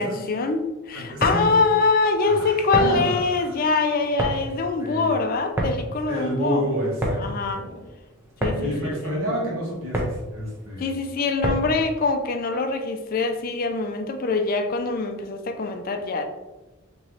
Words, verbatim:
Ah, ya sé cuál es. Ya, ya, ya. Es de un búho, ¿verdad? Del icono de un El búho. búho, exacto. Ajá. Sí, sí, Y me sí, sí. extrañaba que no supieras. Sí, Este, sí, sí, el nombre como que no lo registré así al momento, pero ya cuando me empezaste a comentar, ya